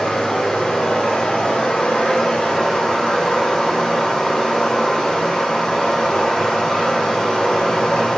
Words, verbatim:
(no speech)